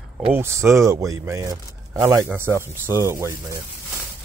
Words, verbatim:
Old Subway, man. I like myself some Subway, man.